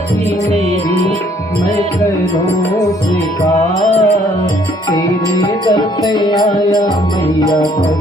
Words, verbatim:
मेरी मैं करूं स्वीकार, तेरे दर पे आया मैया।